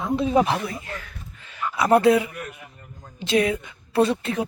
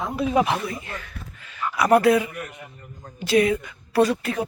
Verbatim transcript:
আলহামদুলিল্লাহ ভালোই। আমাদের যে প্রযুক্তিগত